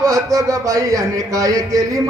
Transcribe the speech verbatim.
बाई याने काय केली